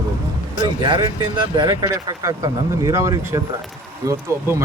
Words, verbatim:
ಗ್ಯಾರಂಟಿಯಿಂದ ಬೇರೆ ಕಡೆ ಎಫೆಕ್ಟ್ ಆಗ್ತದೆ. ನಂದು ನೀರಾವರಿ ಕ್ಷೇತ್ರ. ಇವತ್ತು ಒಬ್ಬ